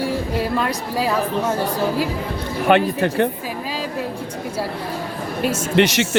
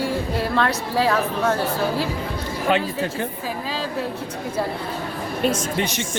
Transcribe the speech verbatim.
Bir marş bile yazdılar, öyle söyleyeyim. Hangi takım? Sene belki çıkacak. Beşiktaş. Beşiktaş.